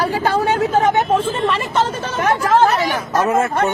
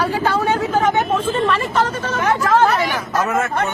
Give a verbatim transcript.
কালকে টাউনের ভিতর হবে, পরশুদিন মানিকতলাতে তো যাওয়া যায় না।